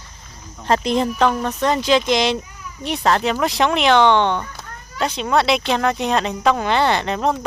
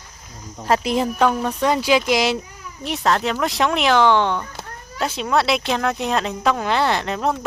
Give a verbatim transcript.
hạt thì hình tông nó sơn chưa chế như xã tiệm lúc sống liều ta chỉ mất đây kia nó chỉ hạt hình tông á để luôn